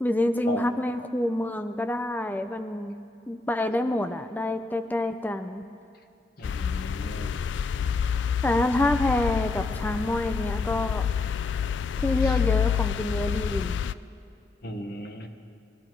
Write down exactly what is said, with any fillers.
หรือจริงอ๋อๆพักในคูเมืองก็ได้มันไปได้หมดอ่ะได้ใกล้ๆกันอืมแต่ถ้าแพกับช้างม้อยเนี้ยก็ที่เที่ยวเยอะของกินเยอะดีอืม